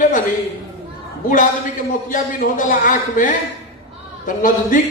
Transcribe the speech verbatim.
बूढ़ आदमी के मोतियाबिंद हो जाला आंख में तो नजदीक